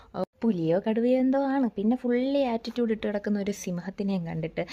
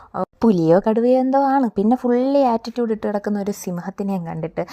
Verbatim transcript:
പുലിയോ കടുവയോ എന്തോ ആണ്. പിന്നെ ഫുള്ളി ആറ്റിറ്റ്യൂഡ് ഇട്ട് കിടക്കുന്ന ഒരു സിംഹത്തിനെയും കണ്ടിട്ട്